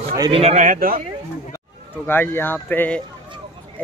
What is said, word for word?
तो गाइस यहाँ पे